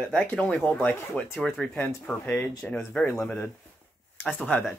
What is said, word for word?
That could only hold like, what, two or three pins per page, and it was very limited. I still have that